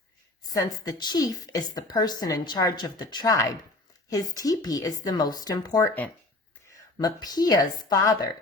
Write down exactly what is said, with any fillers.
Since the chief is the person in charge of the tribe, his teepee is the most important. Mapia's father